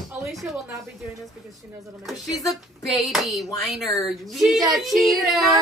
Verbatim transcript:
Alicia will not be doing this because she knows it'll make her She's sick. a baby whiner. She's a cheater.